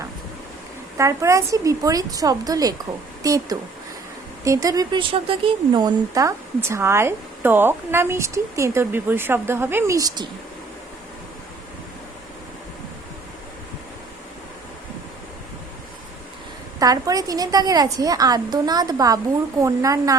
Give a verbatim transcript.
তারপরে আছে বিপরীত শব্দ লেখো। তেতো, তেঁতোর বিপরীত শব্দ কি? নোনতা, ঝাল, টক না মিষ্টি? তেঁতোর বিপরীত শব্দ হবে মিষ্টি। তারপরে তিনের দাগের আছে আদ্যনাথ বাবুর কন্যার নাম